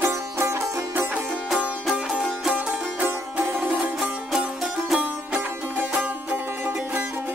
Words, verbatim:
(no speech)